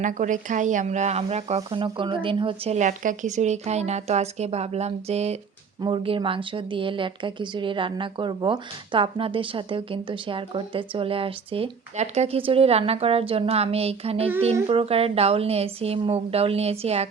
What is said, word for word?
রান্না করে খাই আমরা আমরা কখনো কোনোদিন হচ্ছে লেটকা খিচুড়ি খাই না। তো আজকে ভাবলাম যে মুরগির মাংস দিয়ে লেটকা খিচুড়ি রান্না করব। তো আপনাদের সাথেও কিন্তু শেয়ার করতে চলে আসছি। লেটকা খিচুড়ি রান্না করার জন্য আমি এইখানে তিন প্রকারের ডাউল নিয়েছি। মুগ ডাউল নিয়েছি এক